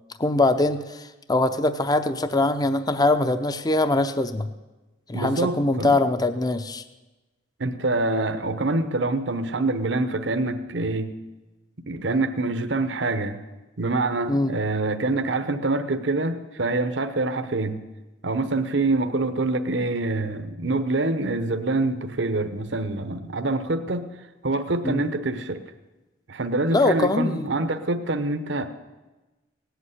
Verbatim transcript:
تكون بعدين لو هتفيدك في حياتك بشكل عام. يعني احنا الحياة لو ما تعبناش فيها ملهاش لازمة. الحياة مش هتكون بالظبط. ممتعة لو ما تعبناش. انت وكمان انت لو انت مش عندك بلان فكأنك ايه، كأنك مش بتعمل حاجة. بمعنى مم. آه كأنك عارف انت مركب كده فهي مش عارفة هي رايحة فين. او مثلا في مقولة بتقول لك ايه، نو بلان از ذا بلان تو فيلر. مثلا عدم الخطة هو الخطة ان مم. انت تفشل. فانت لازم لا فعلا وكمان يكون عندك خطة ان انت